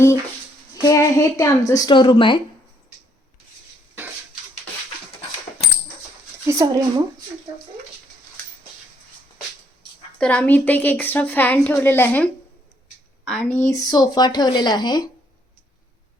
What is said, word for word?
हे आहे ते आमचं स्टोर रूम आहे. सॉरी मग. तर आम्ही इथे एक एक्स्ट्रा फॅन ठेवलेला आहे आणि सोफा ठेवलेला आहे.